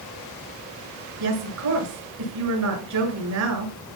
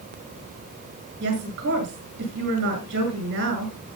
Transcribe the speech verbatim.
Yes, of course, if you are not joking now.